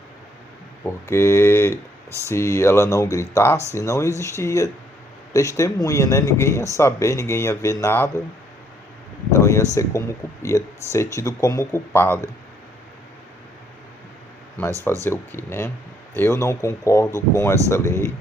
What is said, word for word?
Porque se ela não gritasse, não existia testemunha, né? Ninguém ia saber, ninguém ia ver nada. Então ia ser, como, ia ser tido como culpada. Mas fazer o quê, né? Eu não concordo com essa lei.